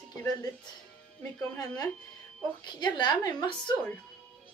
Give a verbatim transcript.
Jag tycker väldigt mycket om henne. Och jag lär mig massor.